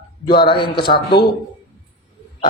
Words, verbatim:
juara yang ke satu